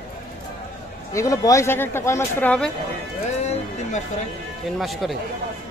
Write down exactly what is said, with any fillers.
এগুলো বয়স এক একটা কয় মাস করে হবে? তিন মাস করে। তিন মাস করে।